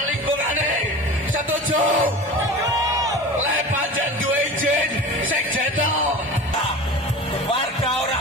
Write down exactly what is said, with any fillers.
Lingkungane setuju. Lek pancen duwe izin sing jeto. Warga ora